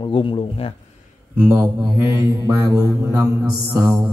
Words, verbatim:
gung luôn nha. Một hai ba bốn năm sáu